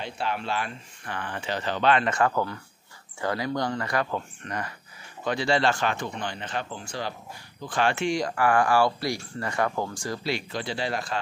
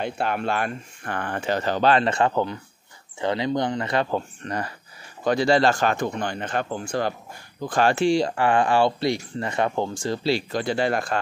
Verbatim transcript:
ขายตามร้านอ่าแถวแถวบ้านนะครับผมแถวในเมืองนะครับผมนะก็จะได้ราคาถูกหน่อยนะครับผมสำหรับลูกค้าที่อ่าเอาปลีกนะครับผมซื้อปลีกก็จะได้ราคา